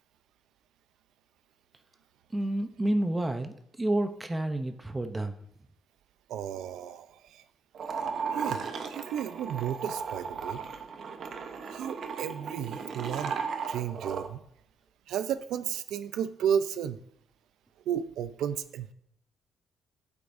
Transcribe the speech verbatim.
Mm, meanwhile, you're carrying it for them. Oh, have you ever noticed, by the way, how every long train journey has that one single person who opens a